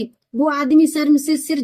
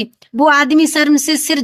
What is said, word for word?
वो आदमी शर्म से सिर